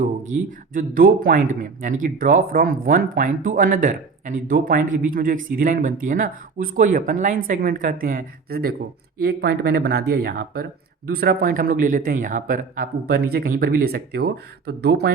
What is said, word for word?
होगी जो दो पॉइंट में, यानी कि draw from one point two another, यानी दो पॉइंट के बीच में जो एक सीधी लाइन बनती है ना, उसको ही अपन लाइन सेगमेंट कहते हैं। जैसे देखो, एक पॉइंट मैंने बना दिया यहाँ पर, दूसरा पॉइंट हम लोग ले लेते हैं यहाँ पर, आप ऊपर नीचे कहीं पर भी ले सकते हो। तो दो पॉइंट